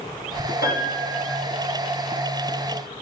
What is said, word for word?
(no speech)